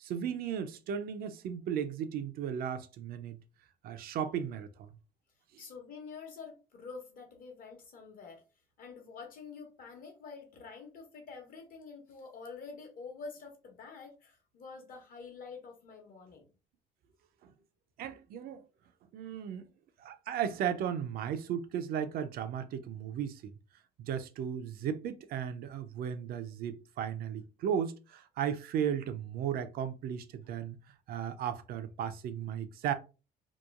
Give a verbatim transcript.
souvenirs, turning a simple exit into a last minute uh, shopping marathon. Souvenirs are proof that we went somewhere, and watching you panic while trying to fit everything into a already overstuffed bag was the highlight of my morning. And you know, mm, I I sat on my suitcase like a dramatic movie scene just to zip it. And uh, when the zip finally closed, I felt more accomplished than uh, after passing my exam.